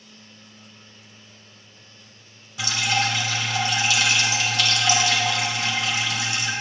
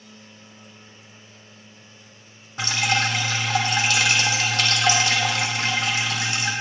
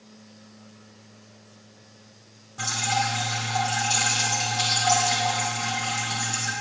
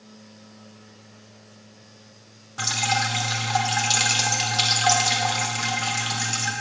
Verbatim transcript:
(no speech)